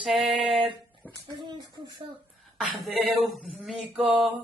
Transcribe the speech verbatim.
set. És un discursor. Adeu, mico.